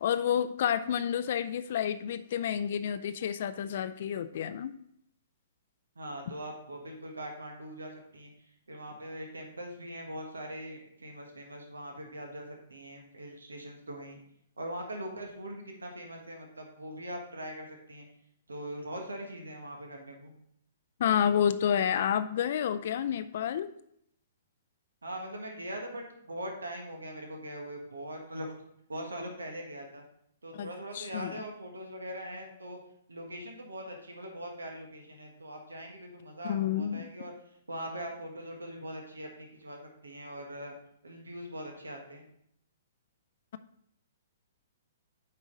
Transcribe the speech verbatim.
और वो काठमांडू साइड की फ्लाइट भी इतनी महंगी नहीं होती, छह सात हजार की ही होती है ना। हाँ, तो आप वो बिल्कुल काठमांडू जा सकती हैं। फिर वहाँ पे टेम्पल्स भी हैं बहुत सारे, फेमस फेमस, वहाँ पे भी आप जा सकती हैं। हिल स्टेशन तो हैं ही। और वहाँ का लोकल फूड भी कितना फेमस है, मतलब वो भी आप ट्राई कर सकती हैं। तो बहुत सारी चीजें हैं वहाँ पे करने को। हाँ वो तो है। आप गए हो क्या नेपाल? हाँ मतलब मैं गया था, बट बहुत टाइम हो गया मेरे को गए हुए, बहुत मतलब बहुत सालों पहले गया था। तो थोड़ा थोड़ा तो अच्छा। याद है, और फोटोज वगैरह हैं तो। लोकेशन तो बहुत अच्छी, मतलब बहुत प्यारी लोकेशन है, तो आप जाएंगे बिल्कुल मजा आ, बहुत हम्म। आएगी। और वहाँ पे आप फोटोज वोटोज भी बहुत अच्छी अपनी खिंचवा सकती हैं, और व्यूज बहुत अच्छे आते हैं।